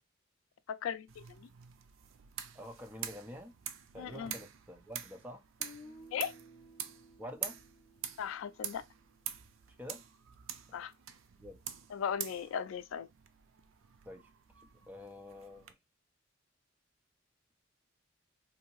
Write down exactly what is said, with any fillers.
فكر مين بيغني؟ افكر مين اللي غنيها؟ تقريبا م-م. كانت وردة، صح؟ ايه؟ وردة؟ صح، هتصدق مش كده؟ صح. يلا طب قول لي قول لي سؤال. طيب آه...